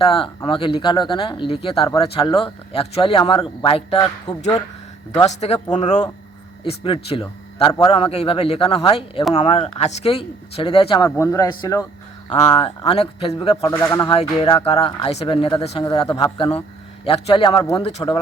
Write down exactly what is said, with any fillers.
একটা আমাকে লিখালো, এখানে লিখে তারপরে ছাড়লো। অ্যাকচুয়ালি আমার বাইকটা খুব জোর দশ থেকে পনেরো স্পিড ছিল, তারপরে আমাকে এইভাবে লেখানো হয় এবং আমার আজকেই ছেড়ে দিয়েছে। আমার বন্ধুরা এসেছিলো, অনেক ফেসবুকে ফটো দেখানো হয় যে এরা কারা, আইএসএফের নেতাদের সঙ্গে এত ভাব কেন। অ্যাকচুয়ালি আমার বন্ধু ছোটোবেলা